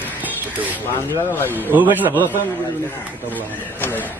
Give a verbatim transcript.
ও বেশ না